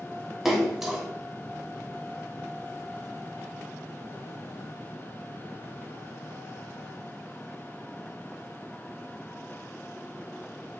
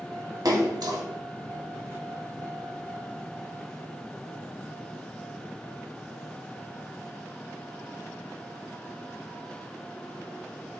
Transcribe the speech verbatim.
(no speech)